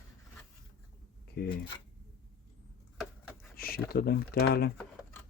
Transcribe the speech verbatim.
โอเคšitą dangtelį